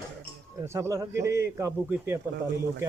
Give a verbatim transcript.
ਸਫਲਾ ਸਾਹਿਬ ਜਿਹੜੇ ਕਾਬੂ ਕੀਤੇ ਆ ਪੰਤਾਲੀ ਲੋਕ